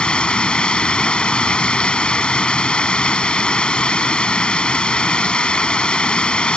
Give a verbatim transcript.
(no speech)